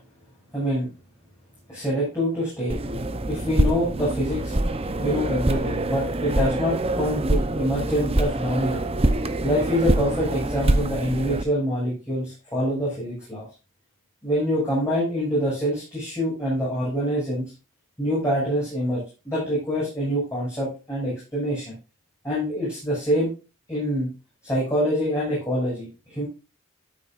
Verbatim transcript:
I mean, selective to stay. If we know the physics, we will regret it, but it does not come with emergence of knowledge. Life is a perfect example. The individual molecules follow the physics laws. When you combine into the cells, tissue, and the organisms, new patterns emerge that requires a new concept and explanation. And it's the same in psychology and ecology. Hum-